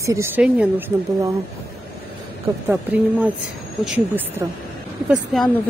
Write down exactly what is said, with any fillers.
Все решения нужно было как-то принимать очень быстро. И постоянно